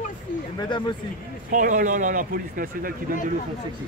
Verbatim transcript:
Et madame aussi. Oh là là là, la police nationale qui donne de l'eau sur le sexy.